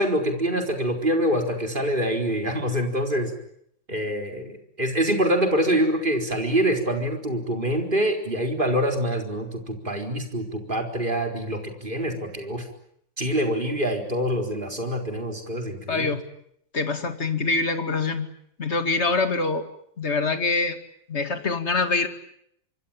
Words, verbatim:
lo que tiene hasta que lo pierde o hasta que sale de ahí, digamos. Entonces, eh, es, es importante por eso yo creo que salir, expandir tu, tu mente y ahí valoras más, ¿no? Tu, tu país, tu, tu patria y lo que tienes, porque uf, Chile, Bolivia y todos los de la zona tenemos cosas increíbles. Fabio, te pasaste increíble la conversación. Me tengo que ir ahora, pero de verdad que me dejaste con ganas de ir.